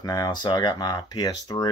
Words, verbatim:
now. So I got my P S three